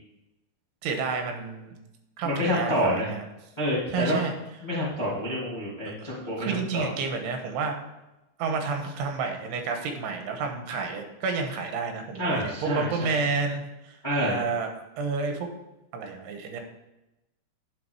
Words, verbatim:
เสียดายมันเข้ามันไม่ทำต่อนะเออใช่ใช่ไม่ทำต่อผมยังงงอยู่ไอ้ชมโกคือจริงๆเกมแบบนี้ผมว่าเอามาทำทำใหม่ในกราฟิกใหม่แล้วทำขายก็ยังขายได้นะผมพวกบัมเปอร์แมนเออเออไอ้พวกอะไรไอ้เนี่ย